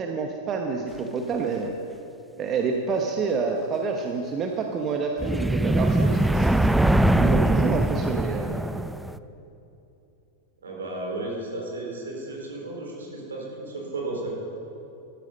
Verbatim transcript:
tellement fan des hippopotames, elle, elle est passée à travers, je ne sais même pas comment elle a fait, c'était la garçon, elle m'a toujours impressionné. Ah bah oui, ça c'est c'est c'est ce genre de choses qui se passe qu'une seule fois dans sa vie.